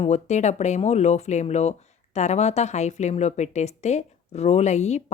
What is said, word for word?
ఒత్తేటప్పుడేమో లో ఫ్లేమ్లో, తర్వాత హై ఫ్లేమ్లో పెట్టేస్తే రోల్ అయ్యి